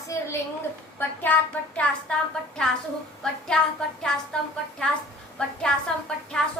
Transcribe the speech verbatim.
लिंग पठ्यात् पठ्यास्तां पठ्यासुः पठ्याः पठ्यास्तं पठ्यास् पठ्यासं पठ्यासो